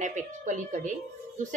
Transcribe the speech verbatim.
पलीकडे दुसऱ्या